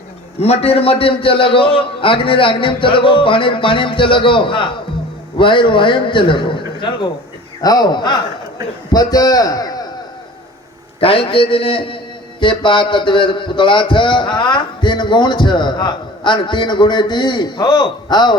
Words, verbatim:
मटीर मटीम चले गो, अग्निर अग्निम चले गो, पानीर पानीम चले गो, वायुर वायुम चले गो। चल गो आओ पच काई के दिने के पांच तत्व पुतळा छ, तीन गुण छ, अन तीन गुणे ती हो आओ